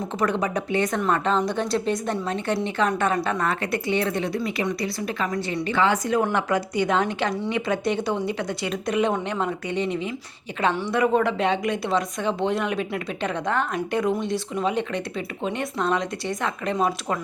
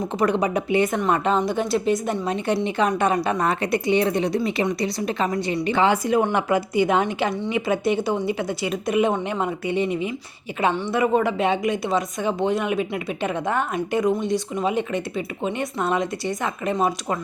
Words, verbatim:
ముక్కు పొడకబడ్డ ప్లేస్ అనమాట. అందుకని చెప్పేసి దాన్ని మణికర్ణిక అంటారంట. నాకైతే క్లియర్ తెలియదు, మీకు ఏమైనా తెలుసుంటే కామెంట్ చేయండి. కాశీలో ఉన్న ప్రతి దానికి అన్ని ప్రత్యేకత ఉంది, పెద్ద చరిత్రలే ఉన్నాయి మనకు తెలియనివి. ఇక్కడ అందరూ కూడా బ్యాగులు అయితే వరుసగా భోజనాలు పెట్టినట్టు పెట్టారు కదా, అంటే రూములు తీసుకున్న వాళ్ళు ఇక్కడైతే పెట్టుకొని స్నానాలు అయితే చేసి అక్కడే మార్చుకుంటున్నారు.